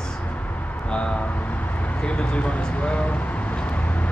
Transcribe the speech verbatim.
Um, cable tube on as well.